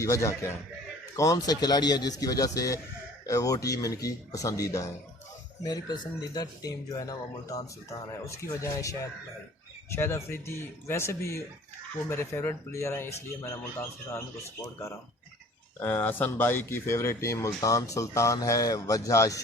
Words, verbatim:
की वजह क्या है? कौन से खिलाड़ी हैं जिसकी वजह से वो टीम इनकी पसंदीदा है? मेरी पसंदीदा टीम जो है ना वो मुल्तान सुल्तान है। उसकी वजह है शायद भाई शायद अफरीदी, वैसे भी वो मेरे फेवरेट प्लेयर हैं, इसलिए मैं मुल्तान सुल्तान को सपोर्ट कर रहा हूँ। हसन भाई की फेवरेट टीम मुल्तान सुल्तान है, वजह